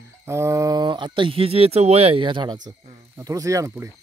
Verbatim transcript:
आता ही जे याचं वय आहे ह्या झाडाचं थोडंसं या ना पुढे